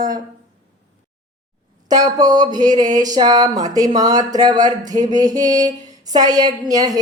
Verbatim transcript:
तपोभिरेष मतिमात्रवर्धिभिः स यज्ञः